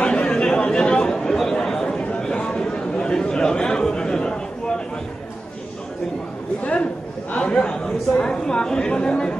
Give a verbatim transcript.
Ikan? Aku makan